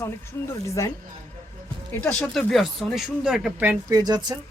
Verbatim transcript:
অনেক সুন্দর ডিজাইন, এটার সাথে ভিউয়ার্স অনেক সুন্দর একটা প্যান্ট পেয়ে যাচ্ছেন।